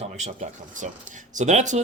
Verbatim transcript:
comic shop dot com. So, so that's what